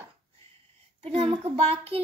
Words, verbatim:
പിന്നെ നമുക്ക് ബാക്കി